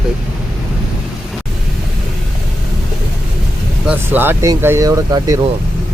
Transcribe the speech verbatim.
ஸ்லாட்டையும் கையோட காட்டிடுவோம்.